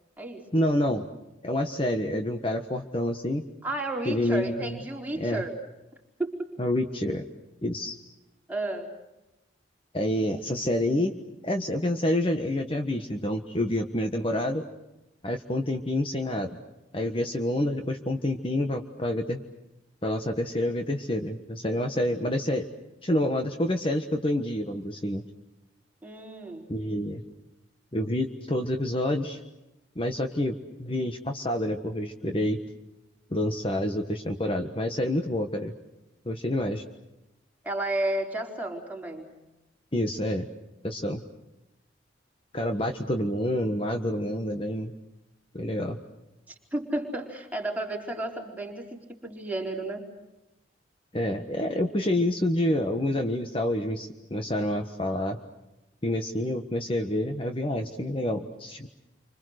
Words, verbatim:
É isso. Não, não. É uma série. É de um cara fortão assim. Ah, é o Que ele Witcher, meio. entendi o Witcher. É, é o Richard. Isso. Ah, Aí, essa série aí. Essa, essa série eu já, eu já tinha visto. Então, eu vi a primeira temporada. Aí ficou um tempinho sem nada. Aí eu vi a segunda, depois ficou um tempinho pra, pra, ver ter, pra lançar a terceira, eu vi a terceira. A série é uma série. Uma das séries. Deixa eu ver, uma das poucas séries que eu tô em dia, vamos dizer assim. hum, E eu vi todos os episódios, mas só que vi espaçado, né? Porque eu esperei lançar as outras temporadas. Mas a série é muito boa, cara. Gostei demais. ela é de ação também. Isso, é. Ação. O cara bate em todo mundo, mata todo mundo, é bem, bem legal. É, dá pra ver que você gosta bem desse tipo de gênero, né? É, é, eu puxei isso de alguns amigos e tal, eles me ens- começaram a falar filme assim, eu comecei a ver, aí eu vi, ah, esse filme é legal. Assisti.